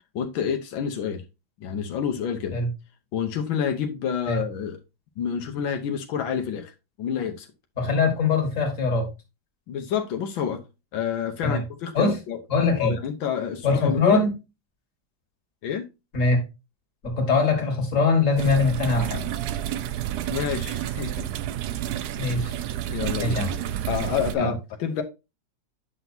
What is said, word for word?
وانت ايه تسالني سؤال، يعني سؤال وسؤال كده، حلو. ونشوف مين اللي هيجيب حلو. آه، ونشوف مين اللي هيجيب سكور عالي في الاخر ومين اللي هيكسب. وخليها تكون برضه فيها اختيارات. بالظبط. بص هو آه فعلا هيكون تمام. في اختيارات. بص بقول لك اه يعني ايه، انت السؤال هيقوله لك. والخسران. ايه. تمام. كنت اقول لك الخسران لازم يعني من سنه واحده. ماشي. ماشي. يلا ماشي يا بينا. عم. آه، آه، آه، يلا. هتبدا.